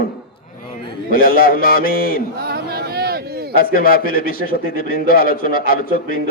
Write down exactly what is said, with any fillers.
বলে আল্লাহুম্মা আমিন। আজকের মাহফিলে বিশেষ অতিথিবৃন্দ, আলোচনা আলোচক বৃন্দ